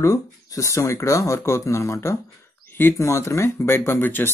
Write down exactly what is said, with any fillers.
ఇప్పుడు సిస్టమ్ ఇక్కడ వర్క్ అవుతుంది అన్నమాట. హీట్ మాత్రమే బయట పంపించేస్తుంది.